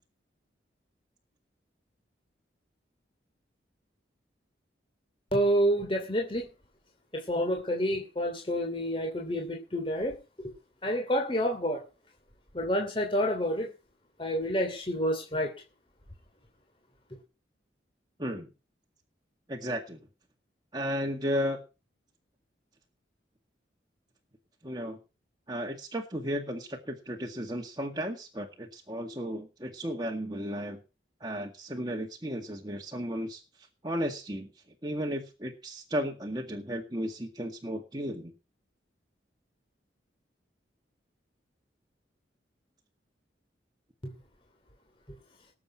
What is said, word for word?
Oh, definitely. A former colleague once told me I could be a bit too direct, and it caught me off guard. But once I thought about it, I realized she was right. Hmm, exactly. And, uh, you know, uh, it's tough to hear constructive criticism sometimes, but it's also, it's so valuable. I've had similar experiences where someone's honesty, even if it stung a little, helped me see things more clearly.